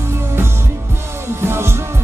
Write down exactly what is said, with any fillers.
(no speech)